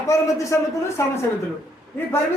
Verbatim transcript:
వ్యాపారం మధ్య సమితులు, సమస్య సమితులు. ఈ పరిమితి